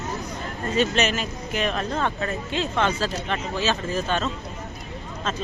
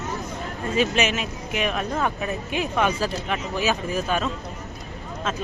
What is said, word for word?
Zip line ఎక్కే వాళ్ళు అక్కడ ఎక్కి ఫాల్స్ దగ్గరికి అటు పోయి అక్కడ దిగుతారు.